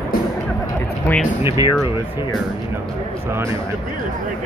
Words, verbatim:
It's when Nibiru is here, you know. So anyway.